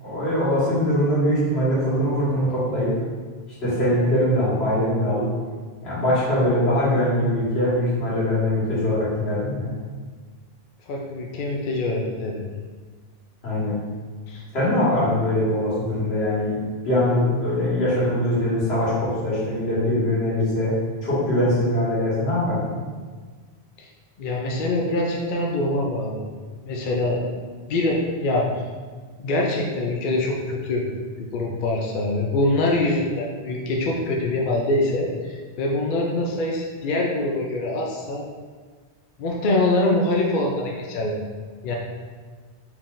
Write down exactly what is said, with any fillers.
Öyle olası bir durumda büyük ihtimalle fırını fırtını toplayıp işte sevdiklerimi de alıp ailemi de alıp yani başka böyle daha güvenli bir ülkeye büyük ihtimalle ben de mülteci olarak giderdim ya. Farklı bir ülkeye mülteci olarak giderdin. Aynen. Sen ne yapardın böyle bir olası durumda yani bir an böyle yaşadığımız ülkede bir savaş kopsa işte millet birbirine girse çok güvensiz bir hale gelse ne yapardın? Ya mesela birazcık daha duruma bağlı. Mesela bir ya gerçekten ülkede çok kötü bir grup varsa ve bunlar yüzünden ülke çok kötü bir haldeyse ve bunların da sayısı diğer gruba göre azsa muhtemelen onlara muhalif olanlara geçerler. Yani